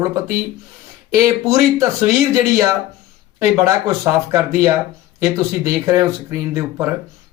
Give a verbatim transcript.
ਕਰੋੜਪਤੀ। ਇਹ ਪੂਰੀ ਤਸਵੀਰ ਜਿਹੜੀ ਆ ਇਹ ਬੜਾ ਕੁਝ ਸਾਫ਼ ਕਰਦੀ ਆ। ਇਹ ਤੁਸੀਂ ਦੇਖ ਰਹੇ ਹੋ ਸਕਰੀਨ ਦੇ ਉੱਪਰ